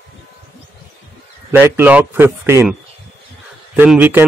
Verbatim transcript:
like log fifteen, then we can